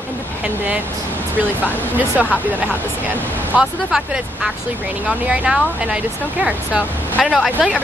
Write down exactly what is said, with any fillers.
independent. It's really fun. I'm just so happy that I have this again. Also the fact that it's actually raining on me right now and I just don't care. So I don't know, I feel like every